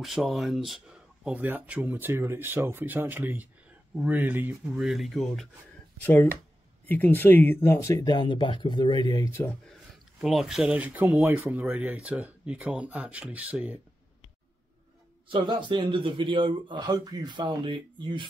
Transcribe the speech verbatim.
signs of the actual material itself. It's actually really, really good. So you can see that's it down the back of the radiator. But like I said, as you come away from the radiator, you can't actually see it. So that's the end of the video. I hope you found it useful.